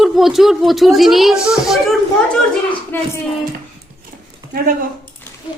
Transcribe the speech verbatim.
প্রচুর প্রচুর জিনিস প্রচুর প্রচুর জিনিস কিনেছি। না দেখো